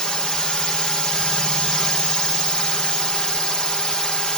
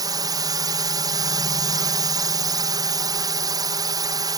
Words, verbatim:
(no speech)